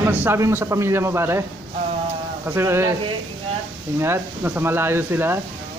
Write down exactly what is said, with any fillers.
Masasabi mo sa pamilya mo, pare? Uh, Kasi lagi, ingat. Ingat, nasa malayo sila.